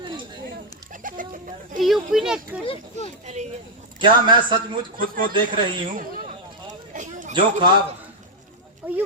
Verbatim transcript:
क्या मैं सचमुच खुद को देख रही हूँ? जो ख्वाब